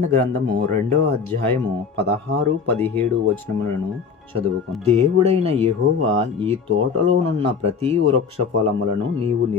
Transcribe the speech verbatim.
గ్రంథము రెండవ అధ్యాయము పదహారు పదిహేడు వచనములను చదువుకుని, దేవుడైన యెహోవా ఈ తోటలోనున్న ప్రతి వృక్ష ఫలములను నీవు